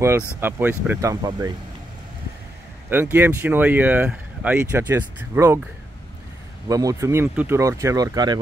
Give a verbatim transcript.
Pulse, apoi spre Tampa Bay. Încheiem și noi aici acest vlog. Vă mulțumim tuturor celor care